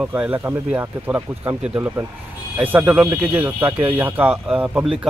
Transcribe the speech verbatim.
का इलाका में भी आके थोड़ा कुछ काम के डेवलपमेंट ऐसा डेवलपमेंट कीजिए ताकि यहाँ का पब्लिक का